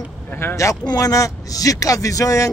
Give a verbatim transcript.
Ya kumwana Jika Vision